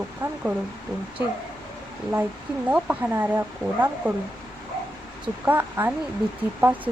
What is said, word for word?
लोकांकडून तुमचे लायकी न पाहणाऱ्या कोणाकडून चुका आणि भीतीपासून